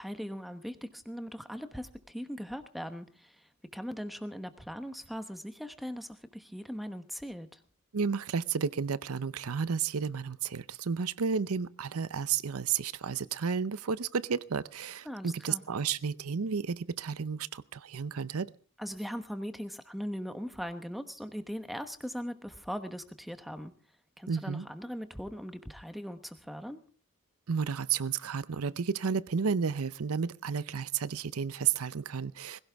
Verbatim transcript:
Beteiligung am wichtigsten, damit auch alle Perspektiven gehört werden. Wie kann man denn schon in der Planungsphase sicherstellen, dass auch wirklich jede Meinung zählt? Ihr macht gleich zu Beginn der Planung klar, dass jede Meinung zählt. Zum Beispiel, indem alle erst ihre Sichtweise teilen, bevor diskutiert wird. Ah, alles Gibt es klar. bei euch schon Ideen, wie ihr die Beteiligung strukturieren könntet? Also wir haben vor Meetings anonyme Umfragen genutzt und Ideen erst gesammelt, bevor wir diskutiert haben. Kennst du da noch Mhm. andere Methoden, um die Beteiligung zu fördern? Moderationskarten oder digitale Pinwände helfen, damit alle gleichzeitig Ideen festhalten können.